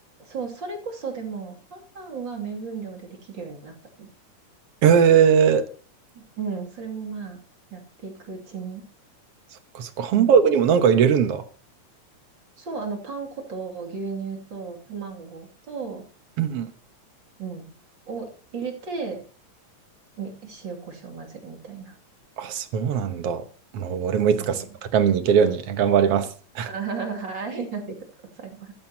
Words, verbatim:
そう、それこそでも半々は目分量でできるようになったと思う。えー、うん、それもまあやっていくうちに。そっかそっか、ハンバーグにもなんか入れるんだ。そう、あのパン粉と牛乳と卵と、うん。うん、を入れて、み塩コショウ混ぜるみたいな。あ、そうなんだ。もう俺もいつかそそう。高みに行けるように頑張ります。はい、ありがとうございます。